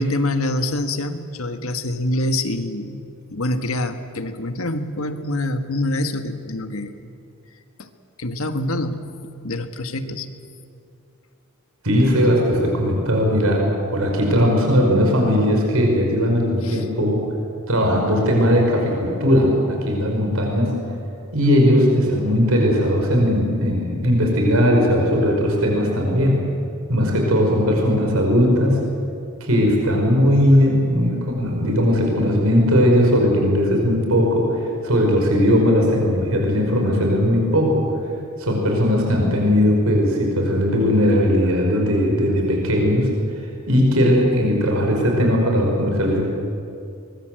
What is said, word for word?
El tema de la docencia, yo doy clases de inglés y, y bueno, quería que me comentaran un poco cómo era, cómo era eso que, de lo que, que me estaba contando, de los proyectos. Sí, Sebas, pues te comentaba, mira, por aquí trabajamos con algunas familias que ya llevan algún tiempo trabajando el tema de caficultura aquí en las montañas y ellos están muy interesados en, en investigar y saber sobre otros temas también. Más que todo son personas adultas que están muy, muy con- digamos, el conocimiento de ellos sobre el inglés es muy poco, sobre los idiomas, las tecnologías de la información es muy poco. Son personas que han tenido pues, situaciones de vulnerabilidad desde, desde pequeños y quieren eh, trabajar este tema para la comercialización